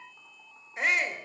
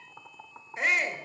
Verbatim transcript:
Hey